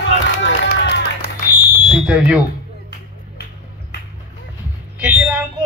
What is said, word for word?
Interview.